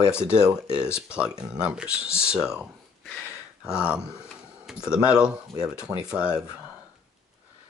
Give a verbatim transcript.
All you have to do is plug in the numbers. So um, for the metal, we have a twenty-five